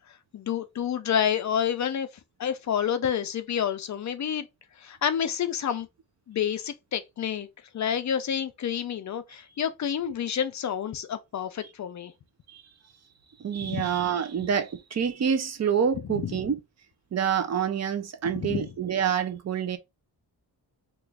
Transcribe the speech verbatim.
do too dry, or even if I follow the recipe also, maybe it, I'm missing some basic technique. Like you're saying creamy, no, your cream vision sounds uh, perfect for me. Yeah, the trick is slow cooking the onions until they are golden